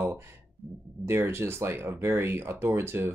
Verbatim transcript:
they're just like a very authoritative